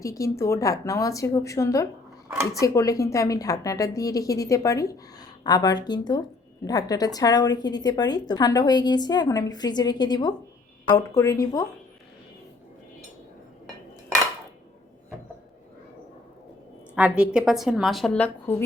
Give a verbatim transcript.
এটি কিন্তু ঢাকনাও আছে খুব সুন্দর। ইচ্ছে করলে কিন্তু আমি ঢাকনাটা দিয়ে রেখে দিতে পারি, আবার কিন্তু ঢাকনাটা ছাড়াও রেখে দিতে পারি। তো ঠান্ডা হয়ে গিয়েছে, এখন আমি ফ্রিজে রেখে দিব, আউট করে নিব। আর দেখতে পাচ্ছেন মাশাআল্লাহ খুবই